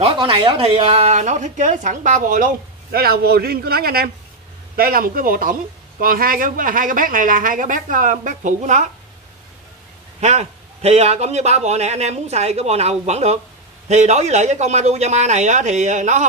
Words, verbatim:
Đó, con này á, thì à, nó thiết kế sẵn ba vòi luôn. Đây là vòi riêng của nó nha anh em. Đây là một cái vòi tổng. Còn hai cái hai cái bát này là hai cái bát uh, bát phụ của nó. Ha. Thì à, cũng như ba vòi này anh em muốn xài cái vòi nào vẫn được. Thì đối với lại cái con Maruyama này á, thì nó